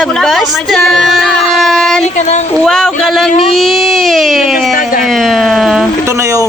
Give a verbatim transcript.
Bastan! Wow, kalamig! Ito na yung